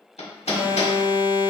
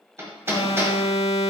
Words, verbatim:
(no speech)